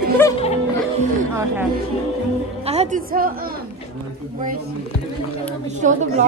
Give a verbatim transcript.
Okay. I had to tell um where she show the vlog.